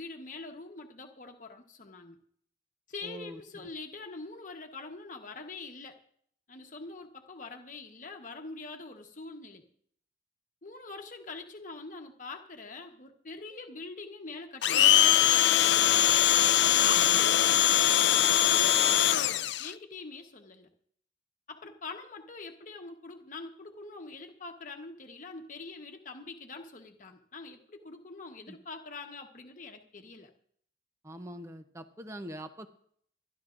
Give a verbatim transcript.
வீடு மேல ரூம் மட்டும் தான் போட போறோம்ன்னு சொன்னாங்க. ஓ! சரின்னு சரி. சொல்லிட்டு அந்த மூணு வருட காலங்களும் நான் வரவே இல்ல. அந்த சொந்த ஊர் பக்கம் வரவே இல்ல. வர முடியாத ஒரு சூழ்நிலை. மூணு வருஷம் கழிச்சு நான் வந்து அங்க பார்க்குறேன். ஒரு பெரிய பில்டிங்கே மேல கட்டியிருக்காங்க. என்கிட்டயுமே சொல்லல. அப்புறம் பணம் மட்டும் எப்படி அவங்க குடு நாங்க குடுக்கணும்னு அவங்க எதிர்பார்க்குறாங்கன்னு தெரியல. அந்த பெரிய வீடு தம்பிக்கு தான் சொல்லிட்டாங்க. நாங்க எப்படி குடுக்கணும்னு அவங்க ம். எதிர்பார்க்குறாங்க அப்படிங்கிறது எனக்கு தெரியல. ஆமாங்க. தப்புதாங்க. அப்ப